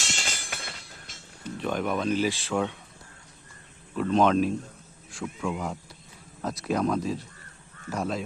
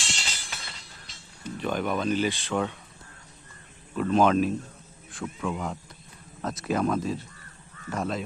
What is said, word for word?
জয় বাবা Nileshwar. Good morning, সুপ্রভাত। আজকে আমাদের ঢালাই